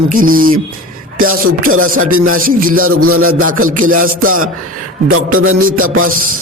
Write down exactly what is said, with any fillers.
केली. त्यास उपचारासाठी नाशिक जिल्हा रुग्णालयात दाखल केले असता डॉक्टरांनी तपास